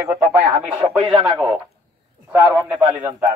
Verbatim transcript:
तपाईँ हामी सबैजनाको सार्वभौम नेपाली जनता